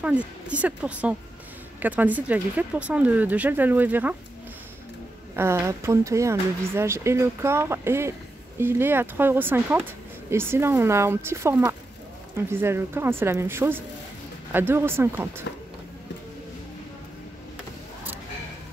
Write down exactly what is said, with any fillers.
quatre-vingt-dix-sept pour cent, quatre-vingt-dix-sept virgule quatre pour cent de, de gel d'aloe vera euh, pour nettoyer hein, le visage et le corps. Et il est à trois euros cinquante. Et ici, là, on a un petit format. Un visage et le corps, hein, c'est la même chose, à deux euros cinquante.